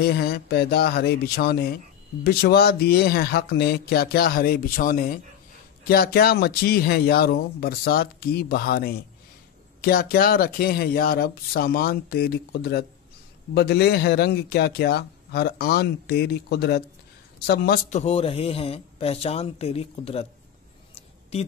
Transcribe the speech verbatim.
हैं पैदा हरे बिछौने, बिछवा दिए हैं हक ने क्या क्या हरे बिछौने, क्या क्या मची हैं यारों बरसात की बहारें, क्या क्या रखे हैं यार अब सामान तेरी कुदरत, बदले हैं रंग क्या क्या हर आन तेरी कुदरत, सब मस्त हो रहे हैं पहचान तेरी कुदरत।